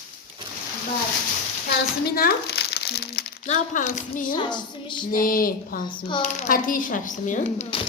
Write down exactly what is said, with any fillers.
Pansmina? Na pansmiya? Ne pansmiya? Khati shashmiya?